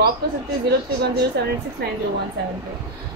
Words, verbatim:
आप कर सकते हैं zero three one zero seven eight six nine zero one seven पे।